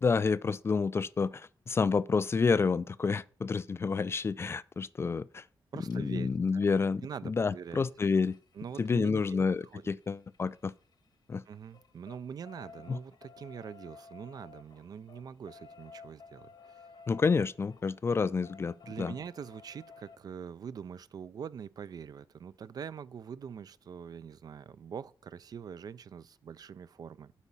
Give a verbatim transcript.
Да, я просто думал то, что сам вопрос веры, он такой подразумевающий то, что, Просто верь, м, да. вера Не надо Да, проверять. просто верь. Но вот Тебе не мне не нужно хочется. каких-то фактов. Мгм. Ну, мне надо. Ну, вот таким я родился. Ну, надо мне. Ну, не могу я с этим ничего сделать. Ну, конечно, у каждого разный взгляд, Для да. меня это звучит как, э: "Выдумай что угодно и поверь в это". Ну, тогда я могу выдумать, что, я не знаю, Бог- красивая женщина с большими формами.